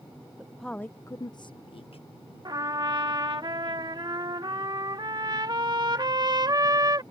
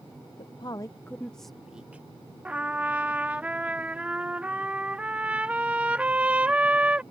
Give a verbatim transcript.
But Polly couldn't speak.